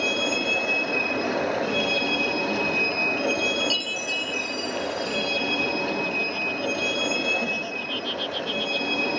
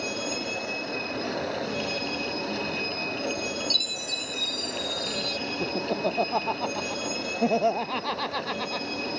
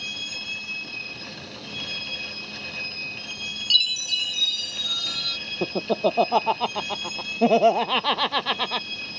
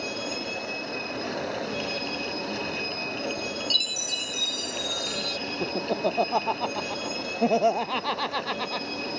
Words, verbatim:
(no speech)